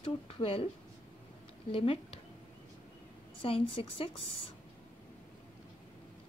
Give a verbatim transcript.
to twelve, limit sin six x